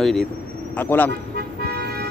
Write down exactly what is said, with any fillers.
Dito. Ako lang.